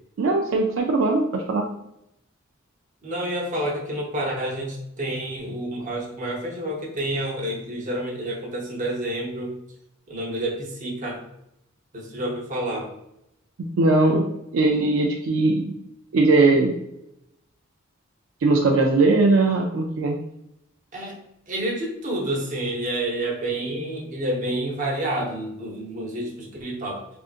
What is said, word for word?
Não, sem, sem problema, pode falar. Não, eu ia falar que aqui no Pará a gente tem o, acho que o maior festival que tem, é, o- é, ele geralmente ele acontece em dezembro. O nome dele é Psica. Não sei se você já ouviu falar. Não, ele é de que. Ele é de música brasileira? Como que é? É, ele é de tudo, assim, ele é, ele é bem, ele é bem variado nos ritmos que ele toca.